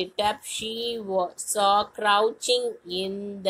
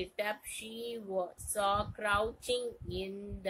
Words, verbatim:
She saw crouching in the